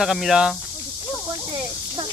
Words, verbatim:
갑니다. 첫 번째